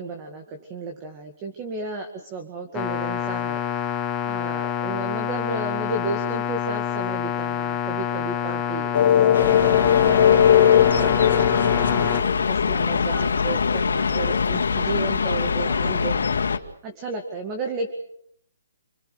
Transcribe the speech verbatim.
बनाना कठिन लग रहा है क्योंकि मेरा स्वभाव तो मिलनसार है। अ, म मगर मुझे दोस्तों के साथ समय बिताना, कभी-कभी पार्टी और साथ साथ में हँसना-मज़ाक करना और जीवन का वो जो अनुभव है, अच्छा लगता है। मगर लेक